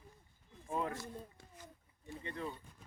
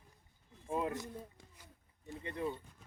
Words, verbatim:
और इनके जो